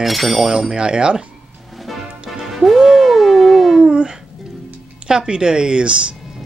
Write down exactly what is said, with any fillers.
lantern oil, may I add. Woo! Happy days!